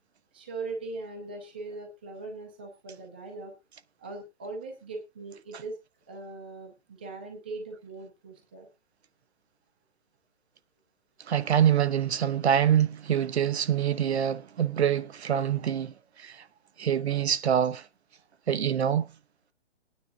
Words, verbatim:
surety and the sheer cleverness of uh, the dialogue al- always get me. It is uh, guaranteed mood booster. I can imagine sometime you just need a, a break from the heavy stuff, uh, you know.